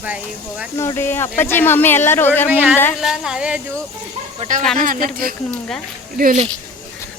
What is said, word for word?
ನೋಡಿ ಅಪ್ಪಾಜಿ ಮಮ್ಮಿ ಎಲ್ಲರೂ ಹೋಗ್ಯಾರ ಮುಂದೆ, ನಾವೇ ಅದು ಕಾಣಿಸ್ತಿರ್ಬೇಕು ನಿಮ್ಗೆ.